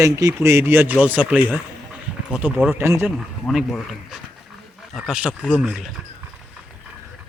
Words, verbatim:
ট্যাঙ্কেই পুরো এরিয়ার জল সাপ্লাই হয়। কত বড় ট্যাঙ্ক জানো, অনেক বড় ট্যাঙ্ক। আকাশটা পুরো মেঘলা।